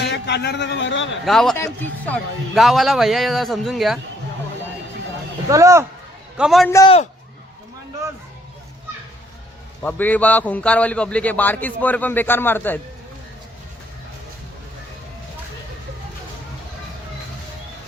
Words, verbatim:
गावाला भैया जरा समजून घ्या. चलो कमांडो पब्लिक बघा, खुंकारवाली पब्लिक आहे. बारकीच पोरे पण बेकार मारतायत.